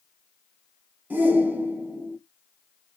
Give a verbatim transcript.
(no speech)